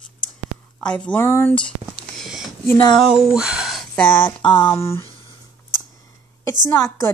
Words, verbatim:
I've learned, you know, that um, it's not good